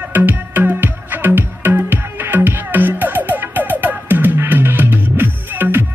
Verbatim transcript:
(no speech)